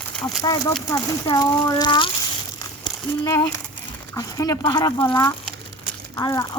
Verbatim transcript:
Αυτά εδώ που θα δείτε όλα είναι, αυτά είναι πάρα πολλά, αλλά